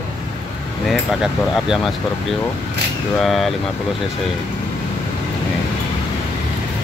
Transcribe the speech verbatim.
Ini paket bore up Yamaha Scorpio dua ratus lima puluh cc.